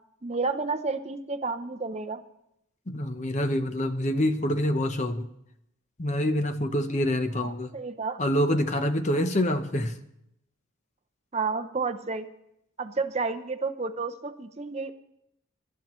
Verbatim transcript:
मेरा बिना सेल्फीज के काम नहीं चलेगा। मेरा भी मतलब मुझे भी फोटो खींचने का बहुत शौक है। मैं भी बिना फोटोज लिए रह नहीं पाऊंगा। सही कहा। और लोगों को दिखाना भी तो है इंस्टाग्राम पे। हाँ बहुत सही। अब जब जाएंगे तो फोटोज तो खींचेंगे ही।